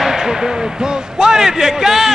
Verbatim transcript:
What have you got?